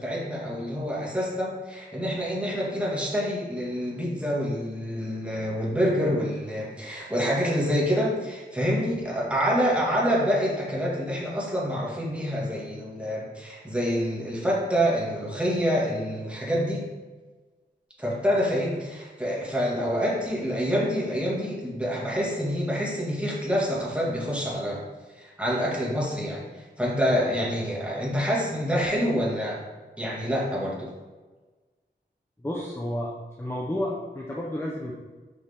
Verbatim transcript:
بتاعتنا او اللي هو اساسنا ان احنا ايه، ان احنا بقينا نشتهي للبيتزا وال... والبرجر وال... والحاجات اللي زي كده، فاهمني، على على باقي الاكلات اللي احنا اصلا معروفين بيها، زي ال... زي ال- الفته، الملوخيه، الحاجات دي. فابتدى فايه، ف- فالاوقات دي، الايام دي الايام دي ب- بحس ان ايه، بحس ان في اختلاف ثقافات بيخش على على الاكل المصري يعني. فانت يعني انت حاسس ان ده حلو ولا يعني لا برضو؟ بص، هو الموضوع انت برضو لازم